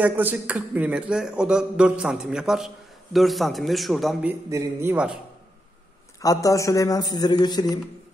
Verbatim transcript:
Yaklaşık kırk milimetre, o da dört santim yapar. dört santimde şuradan bir derinliği var. Hatta şöyle hemen sizlere göstereyim.